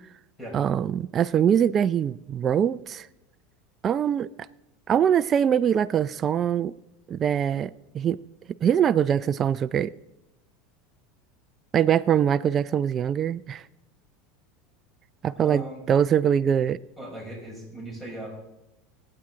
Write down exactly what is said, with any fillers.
Yeah. Um, as for music that he wrote, um, I want to say maybe like a song that he his Michael Jackson songs were great. Like back when Michael Jackson was younger, I feel like Um, those are really good. but like his when you say uh